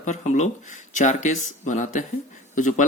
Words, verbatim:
पर हम लोग चार केस बनाते हैं। तो जो